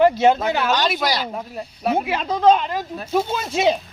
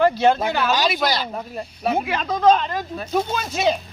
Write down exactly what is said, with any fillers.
ઘેર જઈને આરી ભાઈ હું કહેતો તો અરે તું કોણ છે